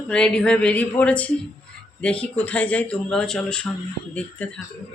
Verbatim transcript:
Ready হয়ে বেরিয়ে পড়েছি, দেখি কোথায় যাই, তোমরাও চলো সঙ্গে, দেখতে থাকো।